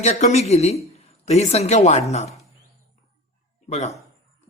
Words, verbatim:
संख्या कमी केली तर ही संख्या वाढणार. बघा